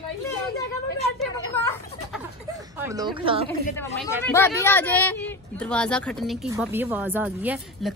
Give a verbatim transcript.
भाभी आ जाए, दरवाजा खटने की भाभी आवाज आ गई है।